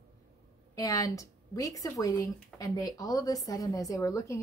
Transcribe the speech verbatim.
And weeks of waiting, and they all of a sudden, as they were looking